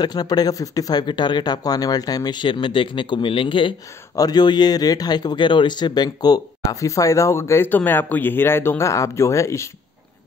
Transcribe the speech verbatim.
रखना पड़ेगा। Fifty five के टारगेट आपको आने वाले टाइम में शेयर में देखने को मिलेंगे और जो ये रेट हाइक वगैरह और इससे बैंक को काफ़ी फायदा होगा गाइस। तो मैं आपको यही राय दूंगा, आप जो है इस